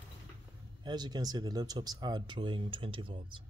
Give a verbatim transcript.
As you can see, the laptops are drawing twenty volts.